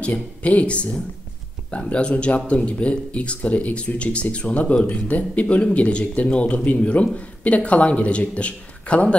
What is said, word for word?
ki p eksi, ben biraz önce yaptığım gibi x kare eksi üç x eksi on'a böldüğümde bir bölüm gelecektir. Ne olduğunu bilmiyorum. Bir de kalan gelecektir. Kalan da